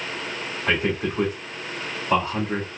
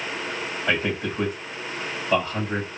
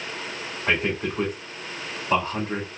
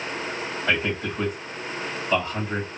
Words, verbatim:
I think that with a hundred